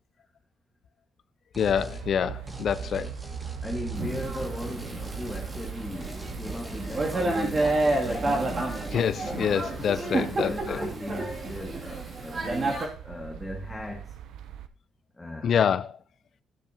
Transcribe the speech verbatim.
Yeah, yeah, that's right. I mean, we are the ones who actually came up with that concept of cycling. Yes, yes, that's right, that's right. I think their uh, uh, their hats, uh, Yeah,